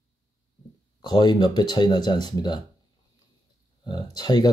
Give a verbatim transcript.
거의 몇 배 차이 나지 않습니다. 어, 차이가